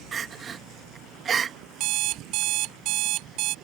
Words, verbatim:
(no speech)